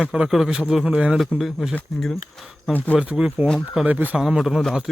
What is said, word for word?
കടക്കിടക്ക് ശബ്ദമൊക്കെ ഉണ്ട്, വേനെടുക്കുന്നുണ്ട്. പക്ഷെ എങ്കിലും നമുക്ക് വരത്തുകൂടി പോകണം, കടയിൽ പോയി സാധനം വെട്ടണം. രാത്രി